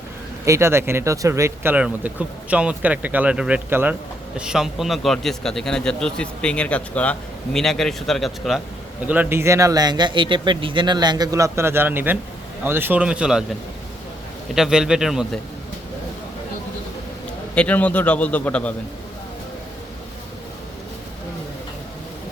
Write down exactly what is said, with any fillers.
এইটা দেখেন, এটা হচ্ছে রেড কালারের মধ্যে, খুব চমৎকার একটা কালার, এটা রেড কালার, সম্পূর্ণ গর্জিয়াস কাজ, এখানে জারদোসি স্প্রিংয়ের কাজ করা, মিনাকারি সুতার কাজ করা, এগুলো ডিজাইনার লেহেঙ্গা। এই টাইপের ডিজাইনার লেহেঙ্গাগুলো আপনারা যারা নেবেন আমাদের শোরুমে চলে আসবেন। এটা ভেলভেটের মধ্যে, এটার মধ্যেও ডবল দোপাটা পাবেন।